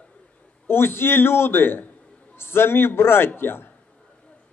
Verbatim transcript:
Усі люди – самі браття.